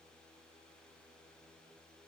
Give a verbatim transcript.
(no speech)